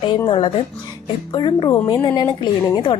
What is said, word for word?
എന്നുള്ളത്. എപ്പോഴും റൂമിൽ നിന്ന് തന്നെയാണ് ക്ലീനിങ് തുടങ്ങുന്നത്.